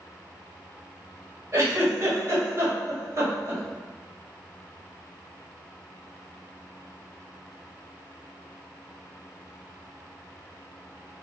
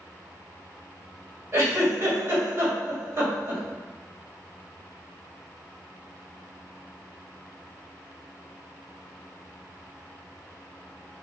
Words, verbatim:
(no speech)